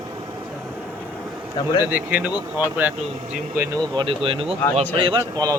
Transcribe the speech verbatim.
তারপরে দেখে নেবো, খাওয়ার পরে একটু জিম করে নেবো, বডি করে নেবো, খাওয়ার পরে এবার পলাও